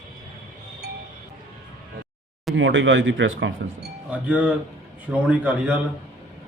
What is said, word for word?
motive ਅੱਜ ਦੀ press conference ਅੱਜ ਸ਼੍ਰੋਮਣੀ ਅਕਾਲੀ ਦਲ